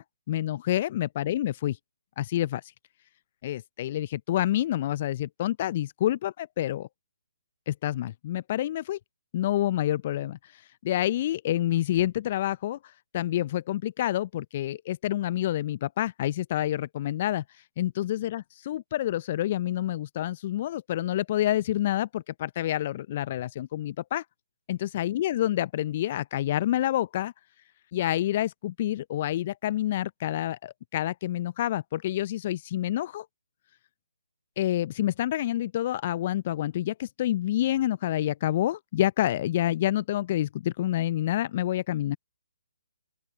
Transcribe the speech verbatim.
Me enojé, me paré y me fui, así de fácil. Este, y le dije: "Tú a mí no me vas a decir tonta, discúlpame, pero estás mal". Me paré y me fui, no hubo mayor problema. De ahí, en mi siguiente trabajo, también fue complicado, porque este era un amigo de mi papá, ahí sí estaba yo recomendada. Entonces, era supergrosero y a mí no me gustaban sus modos, pero no le podía decir nada, porque aparte había la la relación con mi papá. Entonces, ahí es donde aprendí a callarme la boca y a ir a escupir o a ir a caminar cada cada que me enojaba, porque yo sí soy, si me enojo eh, si me están regañando y todo, aguanto, aguanto. Y ya que estoy bien enojada y acabó, ya ca ya ya no tengo que discutir con nadie ni nada, me voy a caminar.